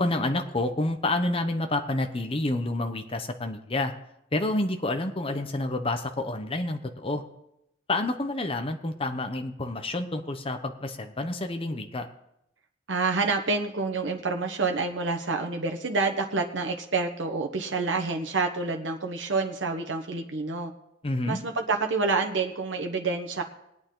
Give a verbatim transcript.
O ng anak ko kung paano namin mapapanatili yung lumang wika sa pamilya. Pero hindi ko alam kung alin sa nababasa ko online ang totoo. Paano ko malalaman kung tama ang impormasyon tungkol sa pagpreserba ng sariling wika? Ah, hanapin kung yung impormasyon ay mula sa unibersidad, aklat ng eksperto o opisyal na ahensya tulad ng Komisyon sa Wikang Filipino. Mas Mhm. mapagkakatiwalaan din kung may ebidensya